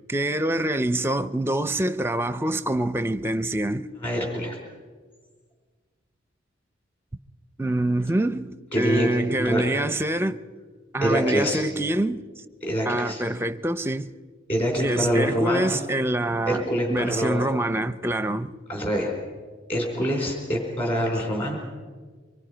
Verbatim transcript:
¿Qué héroe realizó doce trabajos como penitencia? A Hércules. Ujú. Que diría que Eh, que no vendría a ser. Ah, vendría a Heracles. ser quién. Ah, Heracles. perfecto, sí. Sí, Heracles es para los Hércules romanos, en la Hércules para versión los... romana, claro. Al revés. Hércules es para los romanos